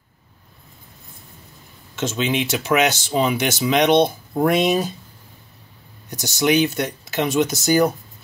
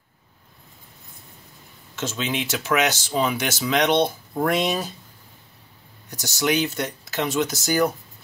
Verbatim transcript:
because we need to press on this metal ring. It's a sleeve that comes with the seal.